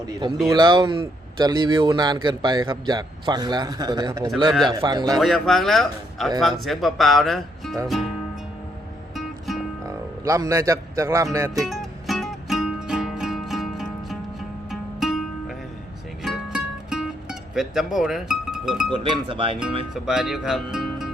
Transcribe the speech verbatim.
ผมดูแล้วจะรีวิวนานเกินไปครับอยากฟังแล้วตอนนี้ผมเริ่มอยากฟังแล้วอยากฟังแล้วเอาฟังเสียงเปล่าๆนะล่ำแน่จักจักล่ำแน่ติ๊กเสียงดีเป็ดจัมโบ้นะกดกดเล่นสบายนิ้วไหมสบายนิ้วครับ